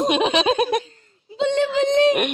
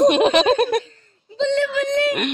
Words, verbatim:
बल्ले बल्ले